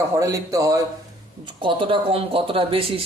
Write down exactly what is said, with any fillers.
হরে লিখতে হয়, কতটা কম কতটা বেশি